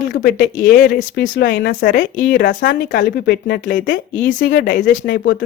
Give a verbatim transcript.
పెట్టే ఏ రెసిపీస్లో అయినా సరే ఈ రసాన్ని కలిపి పెట్టినట్లయితే ఈజీగా డైజెషన్ అయిపోతుంది.